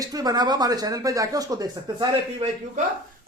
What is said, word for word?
History बना हुआ हमारे चैनल पे जाके उसको देख सकते हैं। सारे पी वाई क्यू का